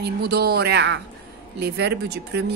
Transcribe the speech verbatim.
une mots d'or les verbes du premier